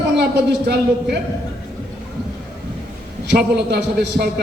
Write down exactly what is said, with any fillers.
বাংলা প্রতিষ্ঠার লক্ষ্যে সফলতার সাথে সরকার